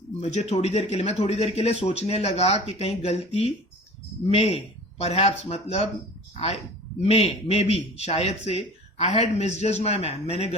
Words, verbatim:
मुझे थोड़ी देर के लिए मैं थोड़ी देर के लिए सोचने लगा कि कहीं गलती में परहैप्स मतलब आई मे मे बी शायद से आई हैड मिसजज्ड माई मैन मैंने